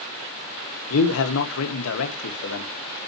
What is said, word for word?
Yu has not written directly for them.